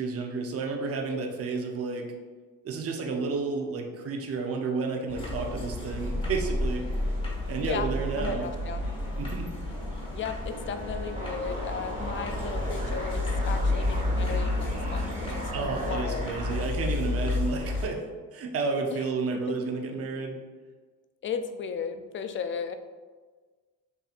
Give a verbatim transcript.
younger, so I remember having that phase of like, this is just like a little like creature. I wonder when I can like talk to this thing, basically. And yeah, yeah. we're there now. Oh yeah. Yep, it's definitely weird. Uh, my little creature is actually being very responsible. Oh, that is crazy. I can't even imagine like how I would feel when my brother's gonna get married. It's weird for sure.